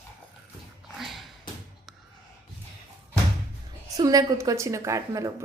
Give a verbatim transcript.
ಸುಮ್ಮನೆ ಕೂತ್ಕೋ ಚಿನ್ನು ಕಾಟ್ ಮೇಲೆ ಹೋಗ್ಬಿಟ್ಟು.